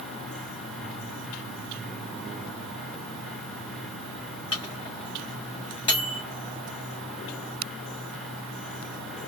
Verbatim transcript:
(no speech)